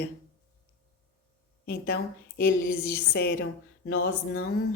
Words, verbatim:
Então eles disseram: nós não